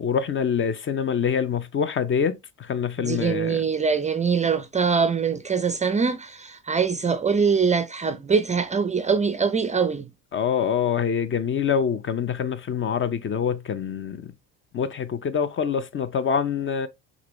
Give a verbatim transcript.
ورحنا السينما اللي هي المفتوحة ديت، دخلنا دي فيلم. جميلة جميلة، رحتها من كذا سنة. عايزة اقول لك حبيتها قوي قوي قوي قوي. اه اه هي جميلة، وكمان دخلنا فيلم عربي كده، هو كان مضحك وكده، وخلصنا طبعا